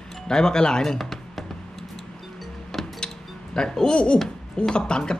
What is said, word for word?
ได้บักกระหลายหนึ่งได้อู้อู้อู้ขับตันขับ